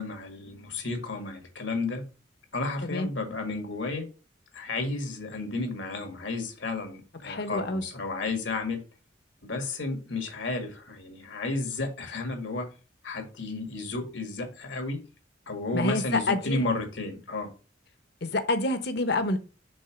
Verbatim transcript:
مع الموسيقى، مع الكلام ده، أنا حرفيًا تمام. بابقى من جوايا عايز أندمج معاهم، عايز فعلًا طب آآ حلو أوي. أرقص أو عايز أعمل، بس مش عارف، يعني عايز زقة فاهمة، اللي هو حد ي يزُق الزقة أوي، أو هو ما هي مثلًا الزقة يزُقّني دي مرتين، آه. الزقة دي هتيجي بقى من